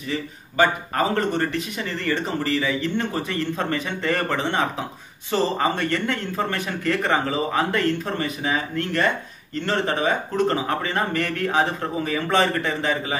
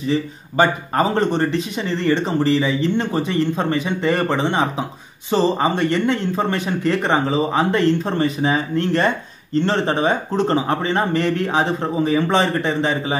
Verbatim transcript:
But அவங்களுக்கு ஒரு decision எதுவும் எடுக்க முடியல, இன்னும் கொஞ்சம் இன்ஃபர்மேஷன் தேவைப்படுதுன்னு அர்த்தம். ஸோ அவங்க என்ன இன்ஃபர்மேஷன் கேட்குறாங்களோ அந்த இன்ஃபர்மேஷனை நீங்கள் இன்னொரு தடவை கொடுக்கணும். அப்படின்னா மேபி அது உங்கள் எம்ப்ளாயர்கிட்ட இருந்தா இருக்கலாம்,